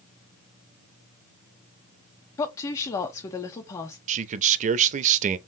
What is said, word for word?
Chop two shallots with a little parsley. She could scarcely stand